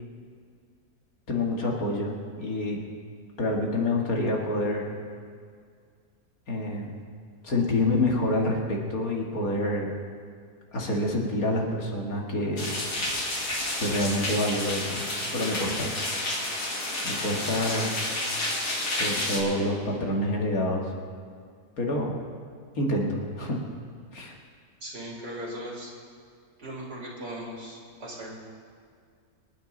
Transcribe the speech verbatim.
tengo mucho apoyo y realmente me gustaría poder eh, sentirme mejor al respecto y poder hacerle sentir a las personas que, que realmente valoro eso. Pero me cuesta, me cuesta eh, todos los patrones heredados, pero intento. Sí, creo que eso es lo mejor que podemos hacer.